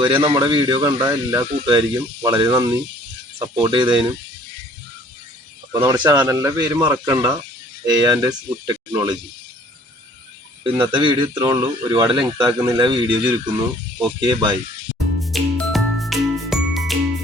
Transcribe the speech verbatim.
ഇതുവരെ നമ്മുടെ വീഡിയോ കണ്ട എല്ലാ കൂട്ടുകാർക്കും വളരെ നന്ദി സപ്പോർട്ട് ചെയ്തതിനും. അപ്പോൾ നമ്മുടെ ചാനലിൻ്റെ പേര് മറക്കണ്ട, A and S would technology. ഇന്നത്തെ വീഡിയോ ഇത്രേ ഉള്ളൂ. ഒരുപാട് ലെങ്ത് ആക്കുന്നില്ല, വീഡിയോ ചുരുക്കുന്നു. Okay, by.